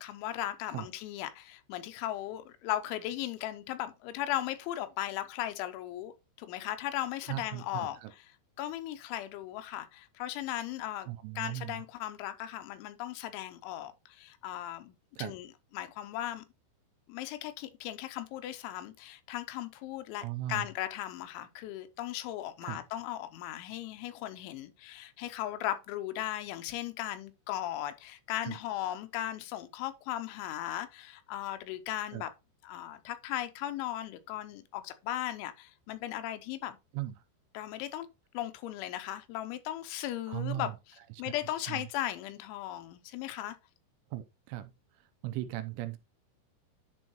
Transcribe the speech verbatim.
คำว่ารักอะบางครับทีอะเหมือนที่เขาเราเคยได้ยินกันถ้าแบบเออถ้าเราไม่พูดออกไปแล้วใครจะรู้ถูกไหมคะถ้าเราไม่แสอาดงออกๆๆครับก็ไม่มีใครรู้อะค่ะเพราะฉะนั้นเอ่ออ๋การแสดงอความรักอะค่ะมันมันต้องแสดงออกอ่าถึงครับหมายความว่าไม่ใช่แค่คิเพียงแค่คำพูดด้วยซ้ำทั้งคำพูดและอ๋อการกระทำอะค่ะคือต้องโชว์ออกมาต้อครับงเอาออกมาให้ให้คนเห็นให้เขารับรู้ได้อย่างเช่นการกอด การหครับอมการส่งข้อความหาอ่าหรือการแบบครับอ่าทักทายเข้านอนหรือก่อนออกจากบ้านเนี่ยมันเป็นอะไรที่แบบอาเราไม่ได้ต้องลงทุนเลยนะคะเราไม่ต้องซื้ออ๋อแบบใช่ไม่ได้ต้องๆอืมใช้จ่ายเงินทองใช่ไหมคะครับครับบางทีการการ